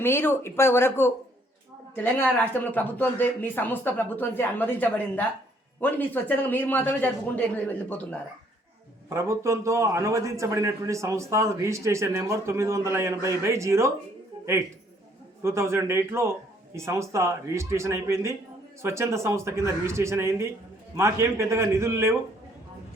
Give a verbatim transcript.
మీరు ఇప్పటి వరకు తెలంగాణ రాష్ట్రంలో ప్రభుత్వంతో మీ సంస్థ ప్రభుత్వంతో అనుమతించబడిందా? ఓన్లీ మీ స్వచ్ఛందంగా మీరు మాత్రమే జరుపుకుంటే వెళ్ళిపోతున్నారా? ప్రభుత్వంతో అనువదించబడినటువంటి సంస్థ రిజిస్ట్రేషన్ నెంబర్ తొమ్మిది వందల ఎనభై by zero eight two thousand ఎయిట్లో ఈ సంస్థ రిజిస్ట్రేషన్ అయిపోయింది. స్వచ్ఛంద సంస్థ కింద రిజిస్ట్రేషన్ అయింది. మాకేం పెద్దగా నిధులు లేవు.